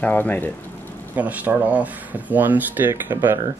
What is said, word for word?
Now I've made it. I'm going to start off with one stick of butter.